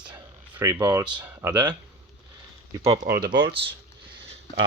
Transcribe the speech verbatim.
three bolts are there. You pop all the bolts.